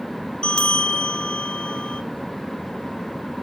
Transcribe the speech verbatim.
(no speech)